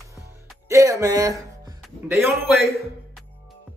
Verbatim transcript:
Yeah, man. They on the way.